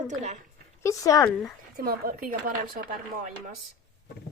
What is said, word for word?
Tule. Kes see on? Tema kõige parem sõber maailmas.